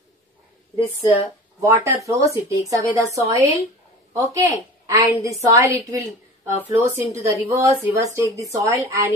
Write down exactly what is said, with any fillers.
this uh, water flows, it takes away the soil, okay, and the soil it will uh, flows into the rivers, rivers take the soil and